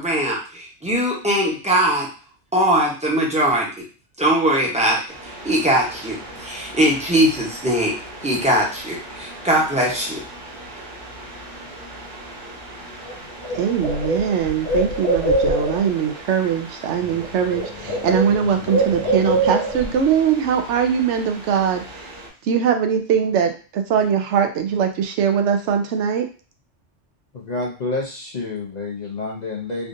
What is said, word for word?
around. You and God are the majority. Don't worry about it. He got you. In Jesus' name, he got you. God bless you. Amen. Thank you, Mother Joan. I'm encouraged. I'm encouraged. And I want to welcome to the panel Pastor Glenn. How are you, man of God? Do you have anything that, that's on your heart that you'd like to share with us on tonight? Well, God bless you, Lady Yolanda and Lady